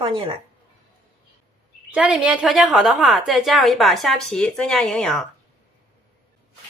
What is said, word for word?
放进来。家里面条件好的话，再加入一把虾皮，增加营养。